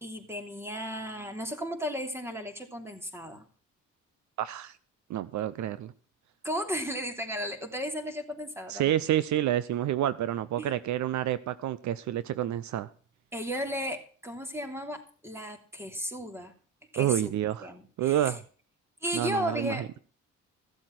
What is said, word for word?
y tenía, no sé cómo te le dicen a la leche condensada. Ah, no puedo creerlo. ¿Cómo ustedes le dicen a la leche? ¿Ustedes le dicen leche condensada Sí, también? sí, sí, le decimos igual, pero no puedo creer que era una arepa con queso y leche condensada. Ellos le, ¿cómo se llamaba? La quesuda. Uy, Quesuda Dios. se llama. Ugh. Y No, no yo me lo imagino. dije,